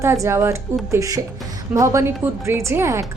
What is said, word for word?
কলকাতা যাওয়ার উদ্দেশ্যে ভবানীপুর ব্রিজে এক